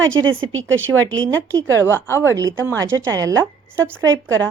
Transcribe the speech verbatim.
माझी रेसिपी कशी वाटली नक्की कळवा. आवडली तर माझ्या चॅनलला सबस्क्राईब करा.